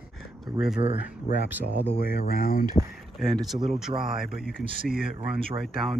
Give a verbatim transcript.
The river wraps all the way around, and it's a little dry, but you can see it runs right down